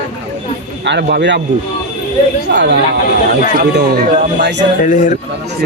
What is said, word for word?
আর বাবির আব্বু